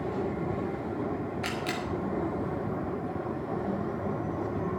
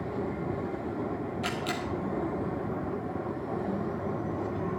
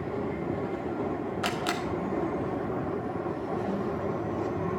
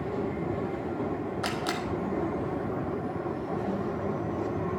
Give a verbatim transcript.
(no speech)